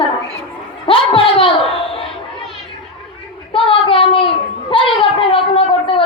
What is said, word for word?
তোমাকে আমি হেলিকপ্টার রচনা করতে